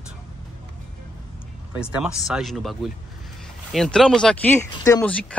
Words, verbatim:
Faz até massagem no bagulho. Entramos aqui, temos de